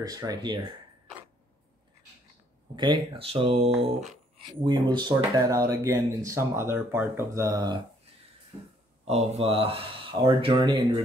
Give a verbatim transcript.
right here. Okay, so we will sort that out again in some other part of the of uh, our journey in